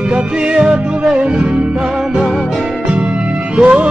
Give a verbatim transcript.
Acércate a tu ventana.